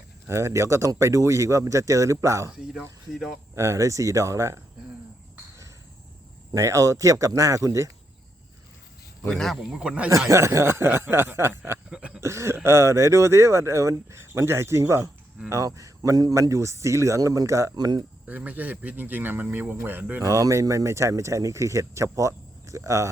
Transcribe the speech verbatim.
เออเดี๋ยวก็ต้องไปดูอีกว่ามันจะเจอหรือเปล่าสี่ดอกสี่ดอกเออได้สี่ดอกแล้วไหนเอาเทียบกับหน้าคุณดิคือหน้าผมเป็นคนหน้าใหญ่เออไหนดูสิว่าเออมันมันใหญ่จริงเปล่าเอามันมันอยู่สีเหลืองแล้วมันก็มันไม่ใช่เห็ดพิษจริงๆนะมันมีวงแหวนด้วยนะอ๋อไม่ไม่ไม่ใช่ไม่ใช่นี่คือเห็ดเฉพาะ